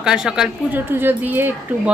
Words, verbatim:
সকাল সকাল পুজো টুজো দিয়ে একটু